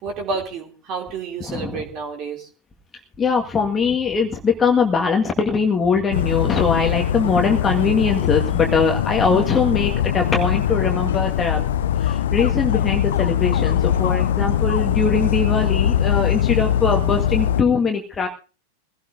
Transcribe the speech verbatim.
What about you? How do you celebrate nowadays? Yeah, for me, it's become a balance between old and new. So I like the modern conveniences, but uh, I also make it a point to remember the reason behind the celebration. So, for example, during Diwali, uh, instead of uh, bursting too many crackers,